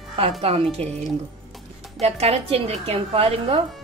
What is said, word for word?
காமிக்கிறேன் இருங்கோ. இதை கரைச்சிருக்கேன் பாருங்க.